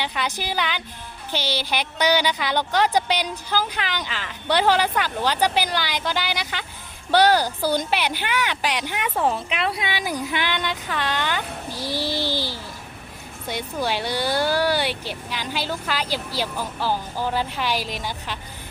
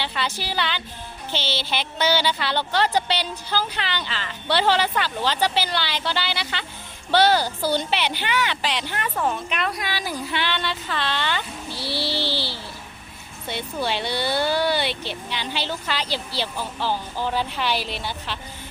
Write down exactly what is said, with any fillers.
นะคะชื่อร้าน เค แท็กเตอร์ นะคะแล้วก็จะเป็นช่องทางอ่ะเบอร์โทรศัพท์หรือว่าจะเป็นไลน์ก็ได้นะคะเบอร์ศูนย์ แปด ห้า แปด ห้า สอง เก้า ห้า หนึ่ง ห้านะคะนี่สวยๆเลยเก็บงานให้ลูกค้าเอี่ยมๆอ่องๆอรไทยเลยนะคะ